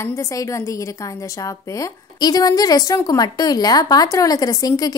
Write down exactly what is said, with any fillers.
அந்த சைடு வந்து இருக்கான் இந்த ஷாப்பு. இது வந்து ரெஸ்ட் ரூமுக்கு மட்டும் இல்லை, பாத்திரம் விளக்குற சிங்க்கு